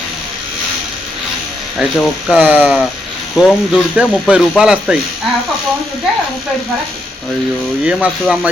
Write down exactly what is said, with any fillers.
అయితే ఒక్క కోమ్ దుడితే ముప్పై రూపాయలు వస్తాయి. అయ్యో ఏమొస్తుంది అమ్మ